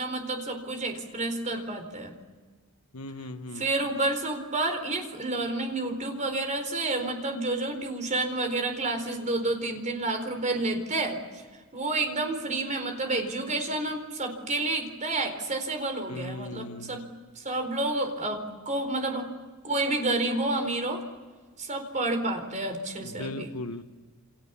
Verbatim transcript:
मतलब सब कुछ एक्सप्रेस कर पाते हैं। हम्म हम्म हम्म। फिर ऊपर से ऊपर ये लर्निंग यूट्यूब वगैरह से, मतलब जो जो ट्यूशन वगैरह क्लासेस दो दो तीन तीन लाख रुपए लेते हैं वो एकदम फ्री में, मतलब एजुकेशन अब सबके लिए इतना एक्सेसिबल हो गया है। मतलब हम्म। सब सब लोग अ, को मतलब कोई भी गरीब हो अमीर हो सब पढ़ पाते हैं अच्छे से अभी। बिल्कुल।